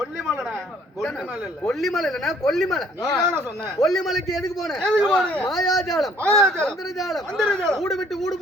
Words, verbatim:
கொல்லிமலைடா கொல்லிமலை இல்ல கொல்லிமலை இல்லனா கொல்லிமலை நீதானே சொன்ன கொல்லிமலைக்கு எதுக்கு போன எதுக்கு போன மாயாஜாலம் மாயாஜாலம் அந்தரஜாலம் அந்தரஜாலம் ஊடு விட்டு ஊடு